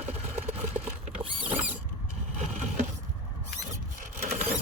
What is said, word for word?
(no speech)